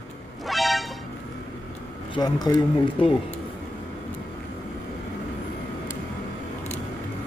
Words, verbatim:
Saan kayo multo?